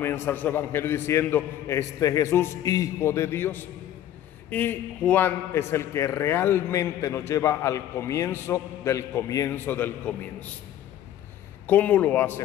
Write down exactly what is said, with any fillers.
comenzar su evangelio diciendo: este Jesús, Hijo de Dios. Y Juan es el que realmente nos lleva al comienzo del comienzo del comienzo. ¿Cómo lo hace